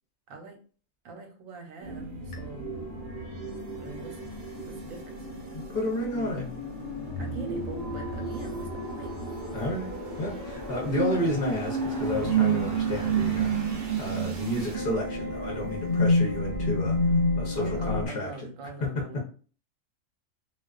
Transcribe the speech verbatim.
I like I like who I have, so I mean, what's what's the difference? Put a ring on it. I get it, but, but again, what's the point? All right. Yeah. Uh, the only reason I ask is because I was trying to understand the, uh, the music selection, though. I don't mean to pressure you into a, a social oh, contract. Oh, oh, oh, oh.